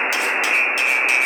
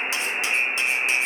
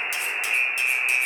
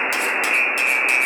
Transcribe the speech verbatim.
(no speech)